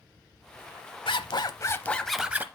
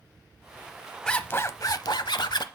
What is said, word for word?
(no speech)